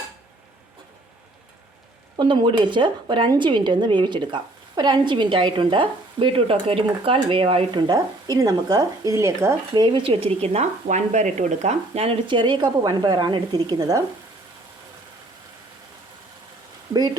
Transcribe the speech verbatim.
ഒന്ന് മൂടി വെച്ച് ഒരു അഞ്ച് മിനിറ്റ് ഒന്ന് വേവിച്ചെടുക്കാം. ഒരു അഞ്ച് മിനിറ്റ് ആയിട്ടുണ്ട്. ബീട്രൂട്ടൊക്കെ ഒരു മുക്കാൽ വേവായിട്ടുണ്ട്. ഇനി നമുക്ക് ഇതിലേക്ക് വേവിച്ച് വെച്ചിരിക്കുന്ന വൻപയർ ഇട്ട് കൊടുക്കാം. ഞാനൊരു ചെറിയ കപ്പ് വൻപയറാണ് എടുത്തിരിക്കുന്നത്. ബീട്രൂട്ട്